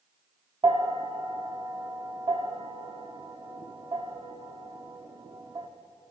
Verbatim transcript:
(no speech)